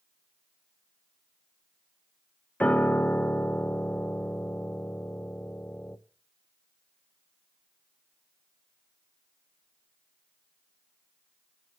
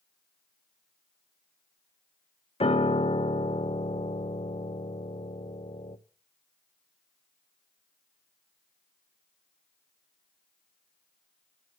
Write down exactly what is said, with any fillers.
(no speech)